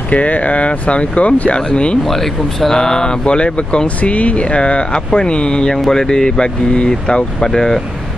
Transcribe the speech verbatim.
Oke, uh, assalamualaikum Cik Azmi. Waalaikumsalam. Uh, boleh berkongsi uh, apa nih yang boleh dibagi tahu kepada